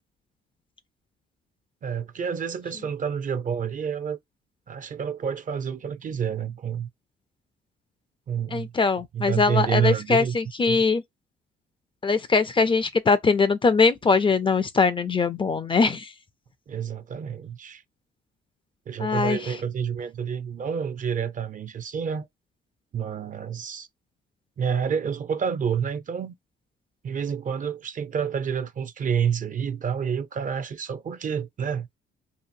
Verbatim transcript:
É, porque às vezes a pessoa não está no dia bom ali, ela acha que ela pode fazer o que ela quiser, né? Com, com, Então, e tá mas ela, atendendo ela ali. esquece que ela esquece que a gente que tá atendendo também pode não estar no dia bom, né? Exatamente. Eu já trabalhei Ai, também com atendimento ali, não diretamente assim, né? Mas minha área, eu sou contador, né? Então, de vez em quando, a gente tem que tratar direto com os clientes aí e tal. E aí o cara acha que só porque, né?